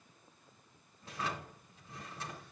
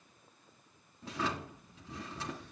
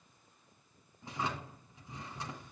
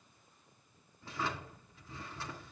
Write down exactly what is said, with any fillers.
(no speech)